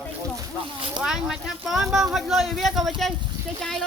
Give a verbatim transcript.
Rồi mà cha con bao hết lời biết rồi chơi chơi chơi